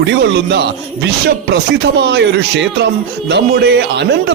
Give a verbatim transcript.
കുടികൊള്ളുന്ന വിശ്വപ്രസിദ്ധമായ ഒരു ക്ഷേത്രം നമ്മുടെ അനന്ത